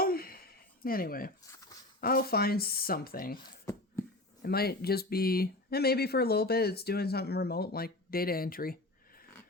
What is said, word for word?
Anyway, I'll find something. It might just be, and maybe for a little bit it's doing something remote like data entry.